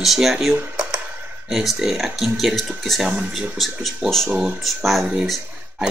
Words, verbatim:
beneficiario. Este, ¿a quién quieres tú que sea beneficiario? Pues a tu esposo, tus padres,